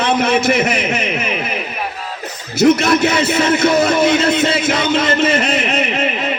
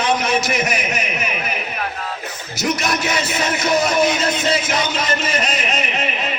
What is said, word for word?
काम लेते हैं, झुका के सर को अकीदत से काम लेते हैं।